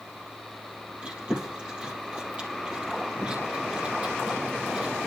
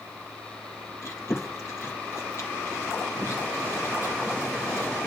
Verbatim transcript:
(no speech)